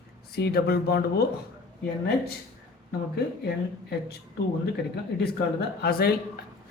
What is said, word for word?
C double bond O NH நமக்கு NH two வந்து கிடைக்கும். It is called the acyl